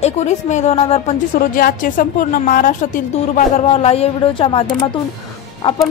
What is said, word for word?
एकोणीस मे दोन हजार पंचवीस रोजी आजचे संपूर्ण महाराष्ट्रातील तूर बाजारभाव लाईव्ह व्हिडिओच्या माध्यमातून आपण